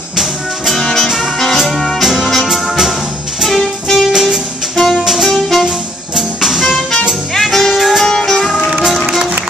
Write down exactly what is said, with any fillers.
(no speech)